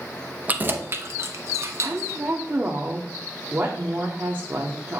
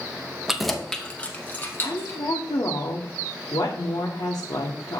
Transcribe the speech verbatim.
I after all, what more has life to